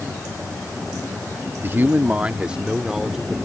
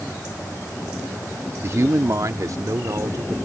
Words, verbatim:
The human mind has no knowledge of the